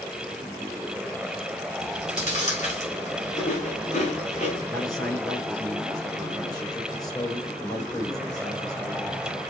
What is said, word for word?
That same break it means that the Russians have discovered locations of the targets.